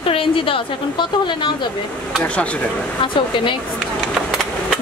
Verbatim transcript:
রেঞ্জই দেওয়া আছে। এখন কত হলে নাও যাবে? একশো আশি টাকা। আচ্ছা ওকে নেক্সট।